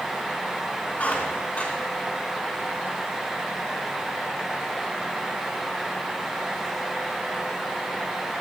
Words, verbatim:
(no speech)